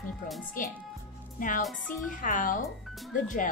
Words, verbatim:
ni Prone Skin. Now, see how the gel